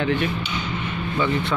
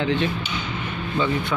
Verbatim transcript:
Recep. Bak